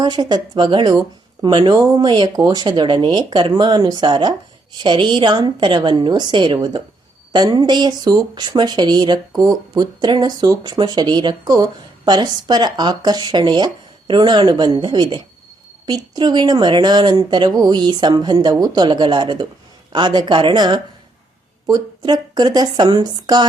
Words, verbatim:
ತತ್ವಗಳು ಮನೋಮಯ ಕೋಶದೊಡನೆ ಕರ್ಮಾನುಸಾರ ಶರೀರಾಂತರವನ್ನು ಸೇರುವುದು. ತಂದೆಯ ಸೂಕ್ಷ್ಮ ಶರೀರಕ್ಕೂ ಪುತ್ರನ ಸೂಕ್ಷ್ಮ ಶರೀರಕ್ಕೂ ಪರಸ್ಪರ ಆಕರ್ಷಣೆಯ ಋಣಾನುಬಂಧವಿದೆ. ಪಿತೃವಿನ ಮರಣಾನಂತರವೂ ಈ ಸಂಬಂಧವು ತೊಲಗಲಾರದು. ಆದ ಕಾರಣ ಪುತ್ರಕೃತ ಸಂಸ್ಕಾರ